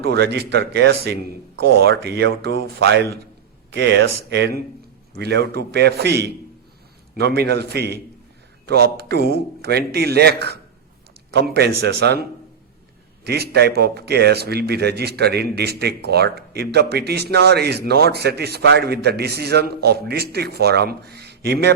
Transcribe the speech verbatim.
to register case in court, you have to file case and will have to pay fee, nominal fee, to up to twenty lakh compensation. This type of case will be registered in district court. If the petitioner is not satisfied with the decision of district forum, he may